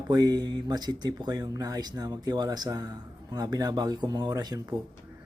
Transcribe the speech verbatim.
po ay masit po kayong nais na magtiwala sa mga binabagi kong mga orasyon po,